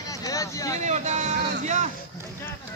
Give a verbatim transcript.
Sini udah dia.